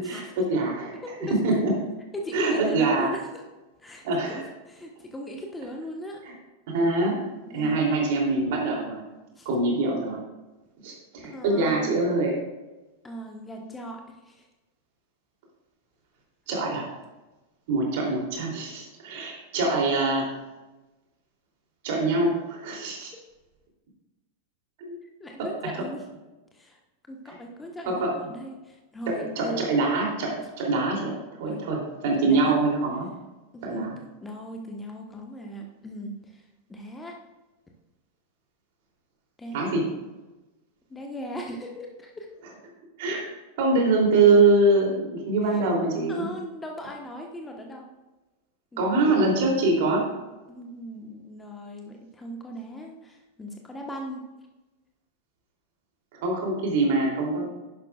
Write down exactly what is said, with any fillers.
Ức gà. Chị cũng nghĩ Ức từ đó luôn á. gà. Ờ. Chị cũng nghĩ cái từ đó luôn á. À há, thế là hai hai chị em mình bắt đầu cùng nhịp điệu rồi. Ức gà Ờ, chị ơi. ờ, gà chọi. Chọi à? Một chọi một trăm. Chọi à, chọi nhau. Lại cứ Không, à, chọn không, cậu lại cứ chọn không, nhau ở không. đây. Chọi Rồi chọi chọi từ đá, chọi chọi đá chị ạ. Thôi, thôi, Ôi, phần từ từ nhau đá. hơi khó. Chọi Từ, đá. từ đôi từ nhau có mà. Ừm, Đá, đá, Đá gì? đá gà. Không được dùng từ như ban đầu mà chị. Ờ, đâu có ai nói cái luật đó đâu. Có, lần trước chị có. Ừm, Rồi vậy không có đá, mình sẽ có đá banh. Không, không, cái gì mà không có